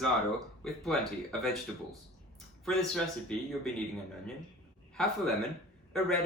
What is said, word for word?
risotto with plenty of vegetables. For this recipe, you'll be needing an onion, half a lemon, a red